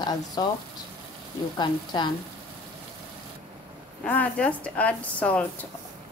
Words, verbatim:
are soft, you can turn. Now just add salt